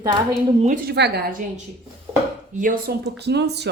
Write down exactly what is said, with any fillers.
Tava indo muito devagar, gente. E eu sou um pouquinho ansiosa.